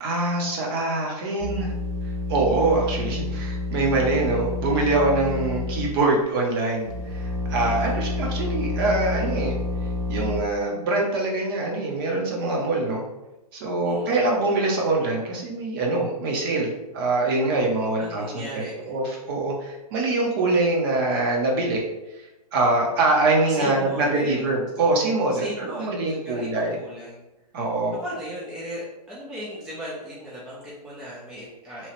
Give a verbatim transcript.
Ah, sa akin, oo actually may mali 'no, bumili ako ng keyboard online. Ah, ano siya actually, ah, ano, eh, yung, ah, brand talaga niya ano, eh, meron sa mga mall 'no. So, kaya lang bumili sa online kasi may ano, may sale. Ah, yun nga yung mga one Anong thousand nangyari? off, oo. Mali yung kulay na nabili, ah, ah, I mean Same na model? na-deliver. Oo, same model Same pero mali yung model, kulay, karigang kulay. oo. Papaano yun, ire ano ba yung 'di ba yun nga nabanggit mo na may, ah